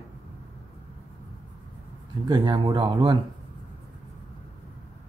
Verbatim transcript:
cánh cửa nhà màu đỏ luôn.